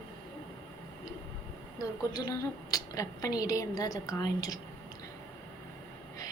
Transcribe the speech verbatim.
இந்த ஒரு கொஞ்ச நேரம் ரப் பண்ணிக்கிட்டே இருந்தால் அதை காய்ஞ்சிரும்.